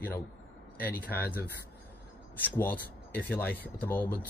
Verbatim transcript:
you know, any kind of squad, if you like, at the moment.